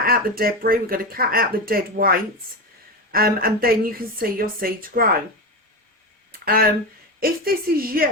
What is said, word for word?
out the debris, we're going to cut out the dead weight, um, and then you can see your seeds grow. Um, if this is you,